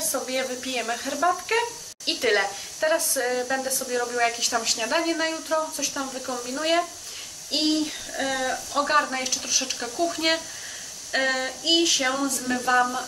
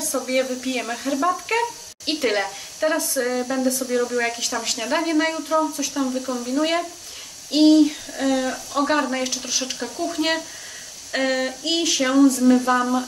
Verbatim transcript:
sobie wypijemy herbatkę i tyle. Teraz y, będę sobie robiła jakieś tam śniadanie na jutro, coś tam wykombinuję i y, ogarnę jeszcze troszeczkę kuchnię y, i się zmywam